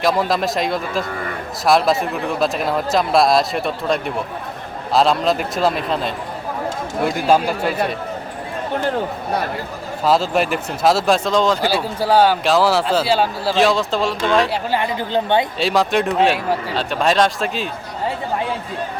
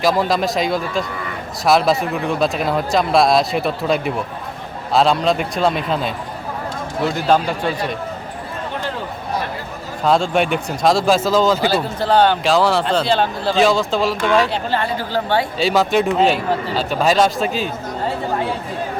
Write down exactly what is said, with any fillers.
কেমন দামে শাহিওয়ালতে ষাঁড় বাছুর গরুর বাচ্চা কেনা হচ্ছে আমরা সে তথ্যটা দিব। আর আমরা দেখছিলাম এখানে গরুটির দামটা চলছে। শাহাদত ভাই দেখছেন, শাহাদত ভাই আসসালামু আলাইকুম। কেমন আছেন? কি অবস্থা বলেন তো ভাই? এখন হাটে ঢুকলাম ভাই, এই মাত্রই ঢুকলেন? আচ্ছা ভাইরা আসছে কি?